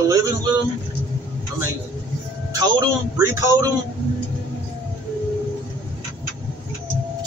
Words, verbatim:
living with them. I mean, told them, repoed them.